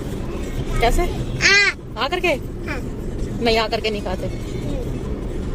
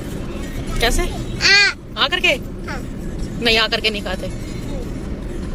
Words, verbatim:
कैसे आ करके? नहीं आ करके नहीं खाते।